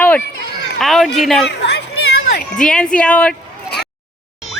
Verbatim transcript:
Out. Out, Jinal. G N C out.